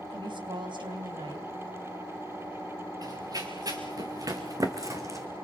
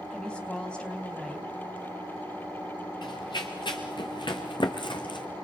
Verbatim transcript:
Tennis balls during the night.